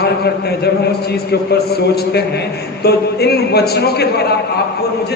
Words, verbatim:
करते हैं, जब हम उस चीज के ऊपर सोचते हैं, तो इन वचनों के द्वारा आपको मुझे